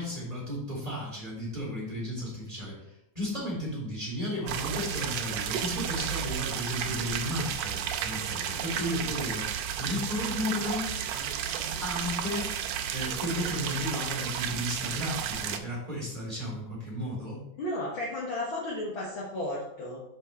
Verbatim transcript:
sembra tutto facile, addirittura con l'intelligenza artificiale. Giustamente tu dici, mi arriva questo momento, questo testo delle mappe, questo riformula anche eh, quello che mi arrivava dal punto di vista grafico, era questa, diciamo, in qualche modo? No, fai conto la foto di un passaporto,